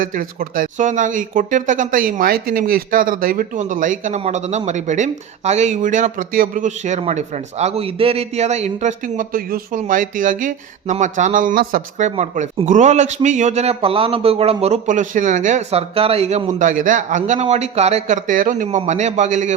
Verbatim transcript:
ತಿಳಿಸ್ಕೊಡ್ತಾ ಇದ್ದೀನಿ. ಸೊ ನಾನು ಈ ಕೊಟ್ಟಿರ್ತಕ್ಕಂಥ ಈ ಮಾಹಿತಿ ನಿಮಗೆ ಇಷ್ಟ ಆದರೆ ದಯವಿಟ್ಟು ಒಂದು ಲೈಕ್ ಅನ್ನು ಮಾಡೋದನ್ನ ಮರಿಬೇಡಿ. ಹಾಗೆ ಈ ವಿಡಿಯೋನ ಪ್ರತಿಯೊಬ್ಬರಿಗೂ ಶೇರ್ ಮಾಡಿ ಫ್ರೆಂಡ್ಸ್. ಹಾಗೂ ಇದೇ ರೀತಿಯಾದ ಇಂಟ್ರೆಸ್ಟಿಂಗ್ ಮತ್ತು ಯೂಸ್ಫುಲ್ ಮಾಹಿತಿಗಾಗಿ ನಮ್ಮ ಚಾನಲ್ ಅನ್ನ ಸಬ್ಸ್ಕ್ರೈಬ್ ಮಾಡ್ಕೊಳ್ಳಿ. ಗೃಹಲಕ್ಷ್ಮಿ ಯೋಜನೆ ಫಲಾನುಭವಿಗಳ ಮರುಪರಿಶೀಲನೆಗೆ ಸರ್ಕಾರ ಈಗ ಮುಂದಾಗಿದೆ. ಅಂಗನವಾಡಿ ಕಾರ್ಯಕರ್ತೆಯರು ನಿಮ್ಮ ಮನೆ ಬಾಗಿಲಿಗೆ